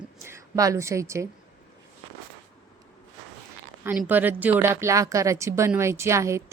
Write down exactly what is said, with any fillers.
बालुशाहीचे. आणि परत जेवढं आपल्या आकाराची बनवायची आहेत